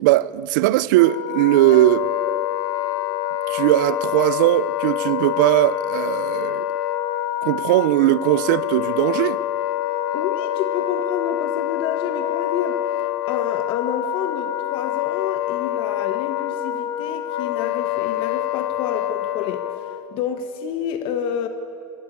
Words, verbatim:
Bah, c'est pas parce que le tu as trois ans que tu ne peux pas euh, comprendre le concept du danger. Oui, tu peux comprendre le concept de danger, mais comment dire? Un, un enfant de trois ans, il a l'impulsivité qui n'arrive, il n'arrive pas trop à le contrôler. Donc, si euh,